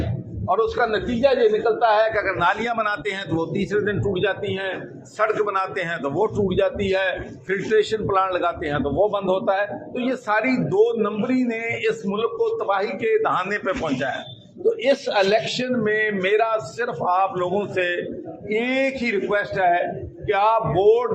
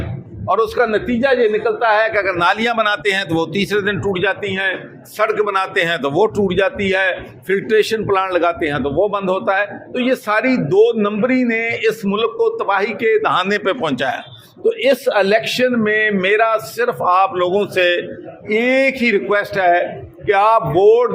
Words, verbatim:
और उसका नतीजा ये निकलता है कि अगर नालियां बनाते हैं तो वो तीसरे दिन टूट जाती हैं, सड़क बनाते हैं तो वो टूट जाती है, फिल्ट्रेशन प्लांट लगाते हैं तो वो बंद होता है। तो ये सारी दो नंबरी ने इस मुल्क को तबाही के दहाने पे पहुंचाया। तो इस इलेक्शन में मेरा सिर्फ आप लोगों से एक ही रिक्वेस्ट है कि आप वोट